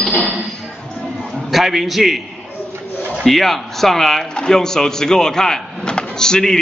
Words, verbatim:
开瓶器一样上来，用手指给我看，施力。